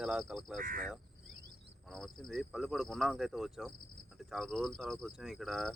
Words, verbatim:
ఎలా కలకలేస్తున్నాయో. మనం వచ్చింది పల్లెపాడు గుండానికి అయితే వచ్చాం. అంటే చాలా రోజుల తర్వాత వచ్చాం. ఇక్కడ